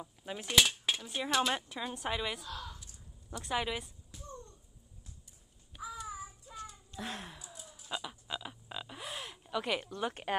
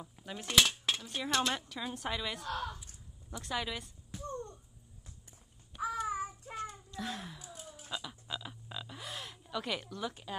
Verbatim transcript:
Let me see. Let me see your helmet. Turn sideways. Look sideways. Okay, look at